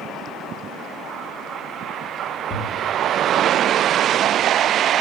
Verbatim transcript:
(no speech)